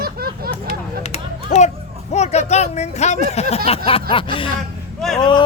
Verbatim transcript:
พูดพูดกับกล้องหนึ่งคำ